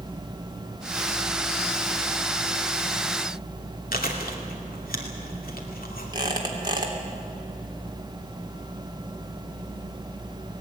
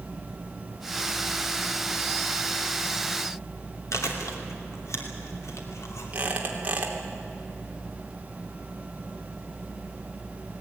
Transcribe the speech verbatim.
(no speech)